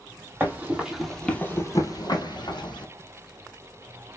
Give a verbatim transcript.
(no speech)